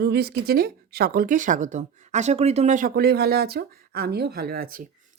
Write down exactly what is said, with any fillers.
রুবিস কিচেনে সকলকে স্বাগতম। আশা করি তোমরা সকলেই ভালো আছো, আমিও ভালো আছি।